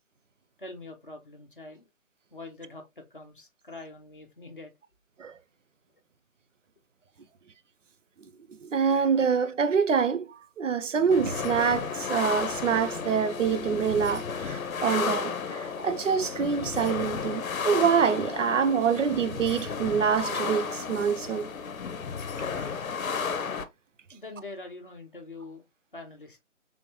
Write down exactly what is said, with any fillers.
Tell me your problem, child. While the doctor comes, cry on me if needed. And uh, every time uh, someone snacks, uh, smacks their big umbrella on them, I just scream silently. Why? I'm already beat from last week's monsoon. Then there are, you know, interview panelists.